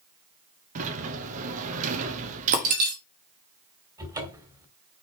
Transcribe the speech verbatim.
(no speech)